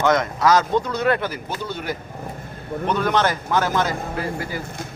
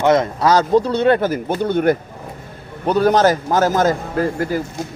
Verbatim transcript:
হয় হয় আর বোতল জুড়ে একটা দিন বোতল জুড়ে বোতল মারে মারে মারে বেটে